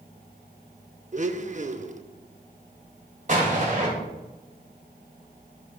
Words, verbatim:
(no speech)